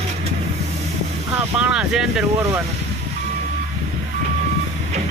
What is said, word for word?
હા પાણા છે અંદર ઓરવાનું